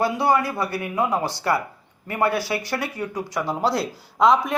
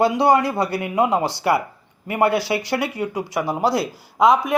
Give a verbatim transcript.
बंधू आणि भगिनींनो नमस्कार। मी माझ्या शैक्षणिक यूट्यूब चॅनलमध्ये आपल्या